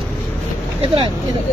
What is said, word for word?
इधर इधर